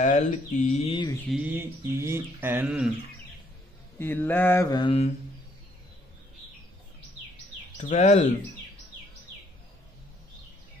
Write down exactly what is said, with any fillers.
L E V E N, eleven, twelve,